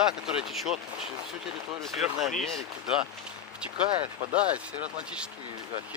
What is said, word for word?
которая течет через всю территорию Северной Америки, да, втекает, впадает в Североатлантический океан.